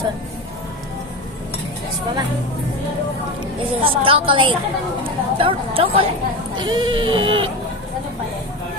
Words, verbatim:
This is chocolate. Chocolate.